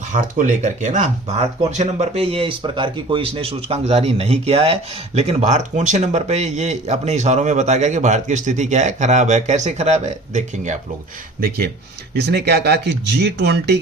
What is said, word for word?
भारत को लेकर के है ना, भारत कौन से नंबर पे, ये इस प्रकार की कोई इसने सूचकांक जारी नहीं किया है, लेकिन भारत कौन से नंबर पे ये अपने इशारों में बता गया कि भारत की स्थिति क्या है, खराब है। कैसे खराब है देखेंगे आप लोग। देखिए इसने क्या कहा कि जी ट्वेंटी